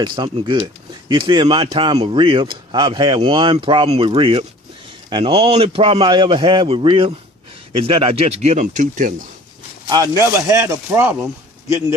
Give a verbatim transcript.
It's something good. You see, in my time with ribs, I've had one problem with ribs. And the only problem I ever had with ribs is that I just get them too tender. I never had a problem getting them.